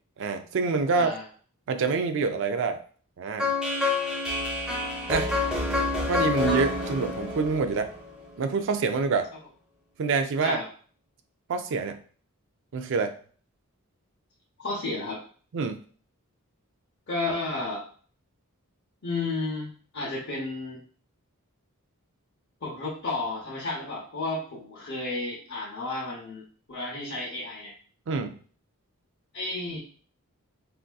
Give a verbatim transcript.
อ่าซึ่งมันก็อ่าอาจจะไม่มีประโยชน์อะไรก็ได้อ่าอ่ะข้อนี้มันเยอะจนแบบผมพูดไม่หมดอยู่แล้วมาพูดข้อเสียบ้างดีกว่าครับผมคุณแดนคิดว่าอ่าข้อเสียเนี่ยมันคืออะไรข้อเสียครับอืมก็อืมอาจจะเป็นผลกระทบต่อธรรมชาติหรือเปล่าเพราะว่าผมเคยอ่านมาว่ามันเวลาที่ใช้ เอ ไอ เนี่ยอืมไอ